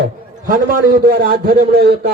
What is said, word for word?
హనుమాన్ ద్వారా ఆధ్వర్యంలో యొక్క